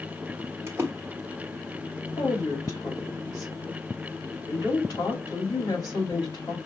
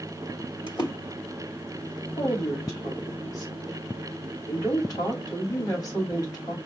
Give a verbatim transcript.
Hold your tongues. And don't talk till you have something to talk